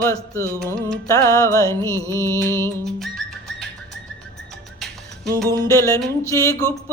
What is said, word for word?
వస్తూ ఉంటావని గుండెల నుంచి గుప్పు